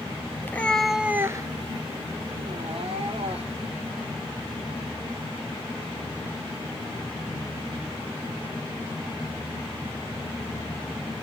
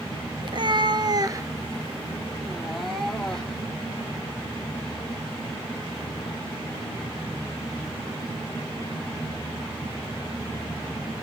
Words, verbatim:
(no speech)